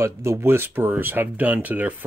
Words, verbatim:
what the Whisperers have done to their